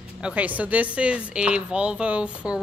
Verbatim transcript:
Okay, so this is a Volvo forward